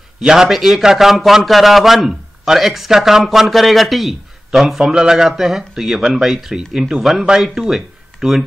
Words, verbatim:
यहां पे ए का काम कौन कर रहा, वन, और एक्स का काम कौन करेगा, टी। तो हम फॉर्मूला लगाते हैं, तो ये one by three into one by two A, to